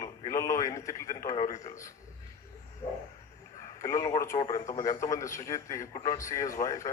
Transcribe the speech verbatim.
ఇళ్లలో ఎన్ని తిట్లు తింటాం ఎవరికి తెలుసు. పిల్లల్ని కూడా చూడరు ఎంతమంది ఎంతమంది సుజిత్ హి could not see his wife